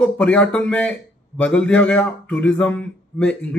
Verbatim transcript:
को पर्यटन में बदल दिया गया, टूरिज्म में